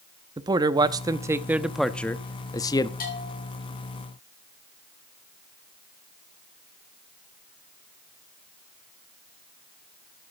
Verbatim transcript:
The porter watched them take their departure as he had